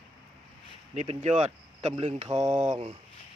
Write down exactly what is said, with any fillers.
นี่เป็นยอดตำลึงทอง